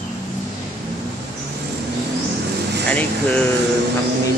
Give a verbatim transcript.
อันนี้คือทำมี